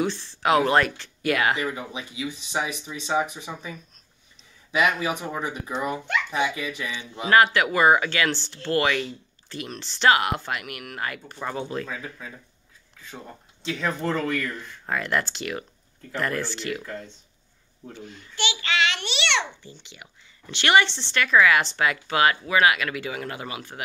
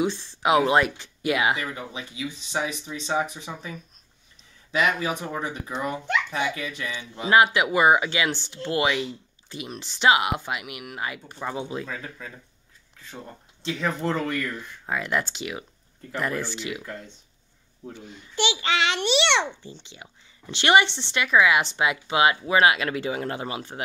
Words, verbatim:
Youth? Oh, youth. like, yeah. They were like youth size three socks or something. That, we also ordered the girl package, and, well... Not that we're against boy-themed stuff. I mean, I probably... Miranda, Miranda. You have little ears. Alright, that's cute. That is cute. Ears, guys. Little ears. Thank you. Thank you. And she likes the sticker aspect, but we're not going to be doing another month of that.